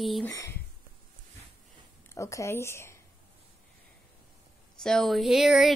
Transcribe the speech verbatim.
Okay. So here it